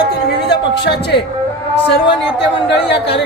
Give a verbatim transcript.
विविध पक्षाचे सर्व नेते मंडळी या कार्य